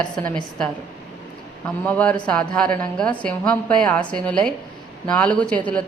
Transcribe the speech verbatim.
దర్శనమిస్తారు. అమ్మవారు సాధారణంగా సింహంపై ఆసీనులై నాలుగు చేతులతో